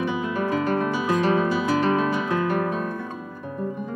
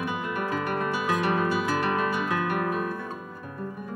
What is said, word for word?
(no speech)